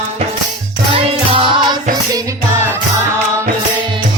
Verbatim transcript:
कैलाश जिनका